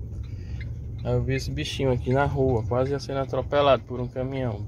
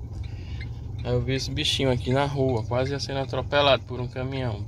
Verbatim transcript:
Aí eu vi esse bichinho aqui na rua, quase ia sendo atropelado por um caminhão.